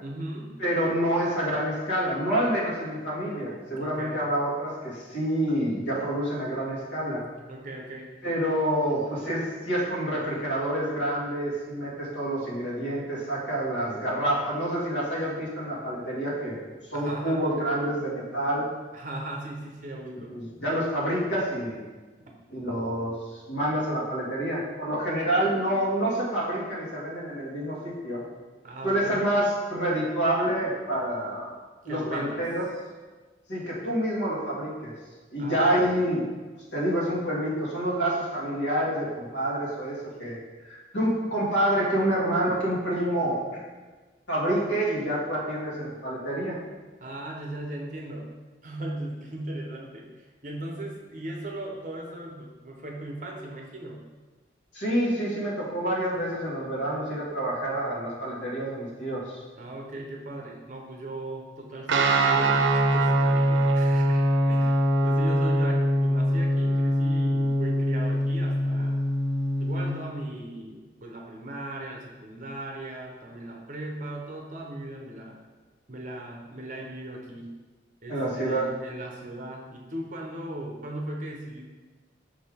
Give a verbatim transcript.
Ujú. pero no a esa gran escala, no al menos en mi familia. Seguramente habrá otras que sí ya producen a gran escala, Ok, ok. pero pues es, si es con refrigeradores grandes, si metes todos los ingredientes, sacas las garrafas, no sé si las hayas visto en la paletería que son Ajá, cubos ajá. grandes de metal Ajá, sí, sí, sí, he y oído. pues ya los fabricas y, y los mandas a la paletería. Por lo general no, no se fabrican y se venden en el mismo sitio. Ah, ok. Suele ser más redituable para Que los lo vendas. paleteros, sí, que tú mismo lo fabriques. Y ya Ah, ok. hay, pues, te digo, es un permito, son los lazos familiares de compadres o eso, que, que un compadre, que un hermano, que un primo fabrique y ya tú atiendes en tu paletería. Ah, ya, ya, ya entiendo. Oye, qué interesante. Y entonces, y eso lo, todo eso fue tu infancia, imagino. Sí, sí, sí, me tocó varias veces en los veranos ir a trabajar a las paleterías de mis tíos. Ah, ok, qué padre. No, pues yo, total, sí, sí, sí crecí también. Pues sí, yo soy ya, pues nací aquí, crecí y fui criado aquí hasta, igual toda mi, pues la primaria, la secundaria, también la prepa, todo, toda mi vida me la, me la, me la he vivido aquí, En la ciudad. este, en la ciudad. ¿Y tú cuándo, cuándo fue que decidiste?